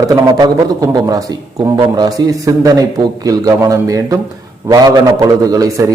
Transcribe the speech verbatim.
அடுத்து நம்ம பார்க்க போகிறது கும்பம் ராசி. கும்பம் ராசி, சிந்தனை போக்கில் கவனம் வேண்டும், வாகன பழுதுகளை சரி